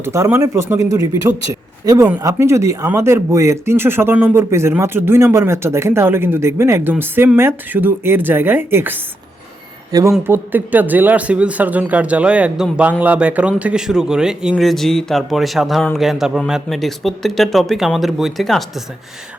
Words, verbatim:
তো তার মানে প্রশ্ন কিন্তু রিপিট হচ্ছে। এবং আপনি যদি আমাদের বইয়ের তিনশো সতেরো নম্বর পেজের মাত্র দুই নম্বর ম্যাথটা দেখেন তাহলে কিন্তু দেখবেন একদম সেম ম্যাথ, শুধু এর জায়গায় এক্স। এবং প্রত্যেকটা জেলার সিভিল সার্জন কার্যালয়ে একদম বাংলা ব্যাকরণ থেকে শুরু করে ইংরেজি, তারপরে সাধারণ জ্ঞান, তারপর ম্যাথমেটিক্স, প্রত্যেকটা টপিক আমাদের বই থেকে আসতেছে।